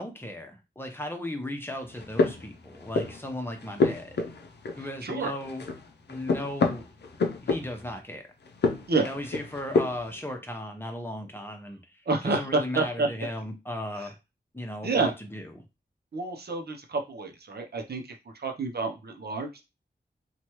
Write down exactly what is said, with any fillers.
don't care. Like, how do we reach out to those people? Like, someone like my dad, who has sure. no, no, he does not care. Yeah. You know, he's here for a short time, not a long time, and it doesn't really matter to him, uh, you know, yeah. what to do. Well, so there's a couple ways, right? I think if we're talking about writ large,